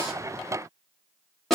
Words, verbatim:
(no speech)